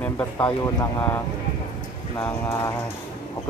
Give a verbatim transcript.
member tayo ng uh, ng uh,